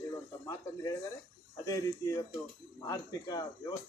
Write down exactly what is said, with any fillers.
ಹೇಳುವಂಥ ಮಾತನ್ನು ಹೇಳಿದ್ದಾರೆ. ಅದೇ ರೀತಿ ಇವತ್ತು ಆರ್ಥಿಕ ವ್ಯವಸ್ಥೆ